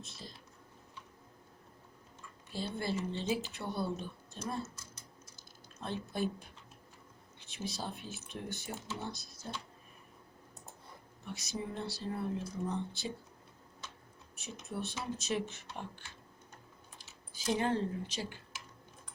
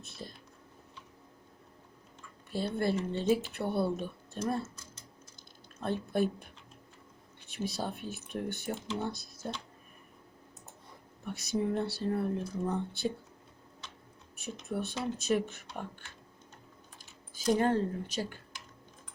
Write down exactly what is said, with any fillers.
İşte. Ve verimlilik çok oldu. Değil mi? Ayıp ayıp. Hiç misafirlik duygusu yok mu lan sizde? Bak sinirden seni öldürürüm ha. Çık. Çık diyorsam çık. Bak. Seni öldürürüm. Çık.